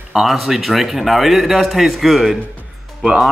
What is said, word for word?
Honestly, drinking it, now it, it does taste good, but honestly,